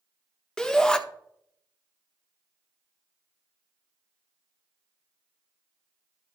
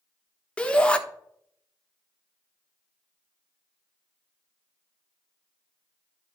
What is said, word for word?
(no speech)